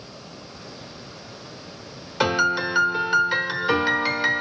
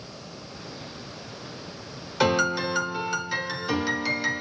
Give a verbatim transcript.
(no speech)